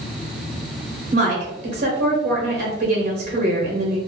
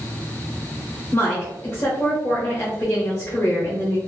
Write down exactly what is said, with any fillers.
Mike, except for a fortnight at the beginning of his career in the New